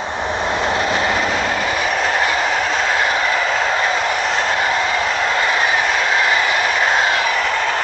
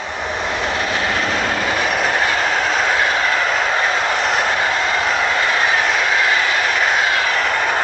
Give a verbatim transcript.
(no speech)